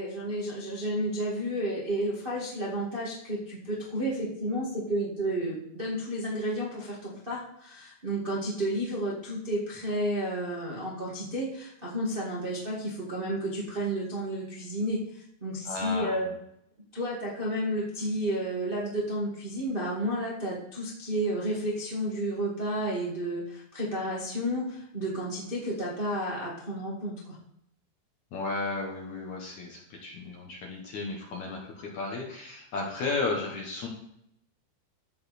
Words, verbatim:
J'en ai j'en j'en ai déjà vu et HelloFresh, l'avantage que tu peux trouver effectivement, c'est qu'ils te donnent tous les ingrédients pour faire ton repas. Donc quand ils te livrent, tout est prêt, heu, en quantité. Par contre, ça n'empêche pas qu'il faut quand même que tu prennes le temps de le cuisiner. Donc si, heu, Ah, toi, tu as quand même le petit, heu, laps de temps de cuisine, bah, au moins là, tu as tout ce qui est, heu, réflexion du repas et de préparation, de quantité que tu as pas à à prendre en compte, quoi. ouais, oui, oui, ouais, c'est ça peut être une éventualité, mais il faut quand même un peu préparer. Après, heu, j'avais son